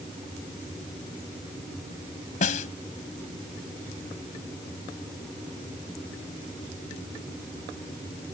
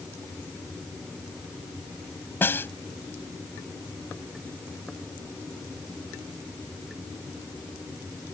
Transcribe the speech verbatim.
(no speech)